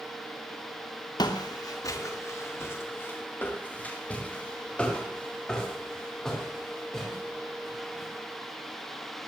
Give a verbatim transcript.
(no speech)